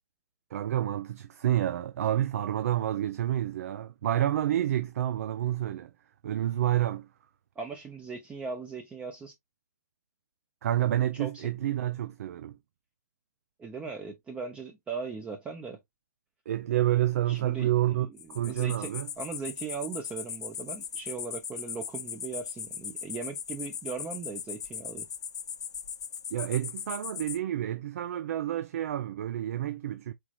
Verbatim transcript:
Kanka mantı çıksın ya. Abi sarmadan vazgeçemeyiz ya. Bayramda ne yiyeceksin abi bana bunu söyle. Önümüz bayram. Ama şimdi zeytinyağlı zeytinyağsız Kanka ben etli, çok se- etliyi daha çok severim. e, değil mi? Etli bence daha iyi zaten de. Etliye böyle Şimdi sarımsaklı yoğurdu e, koyacaksın zeytin abi. ama zeytinyağlı da severim bu arada ben. Şey olarak böyle lokum gibi yersin yani. Yemek gibi görmem de zeytinyağlı. Ya etli sarma dediğin gibi etli sarma biraz daha şey abi böyle yemek gibi.